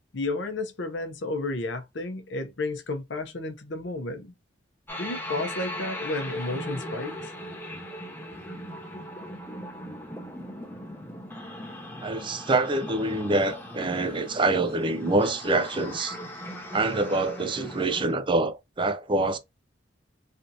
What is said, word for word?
The awareness prevents overreacting, it brings compassion into the moment. Do you pause like that when emotion spikes? I've started doing that and it's eye opening. Most reactions aren't about the situation at all. That pause